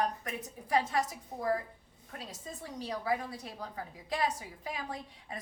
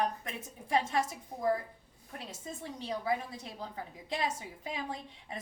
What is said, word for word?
Uh, but it's fantastic for putting a sizzling meal right on the table in front of your guests or your family, and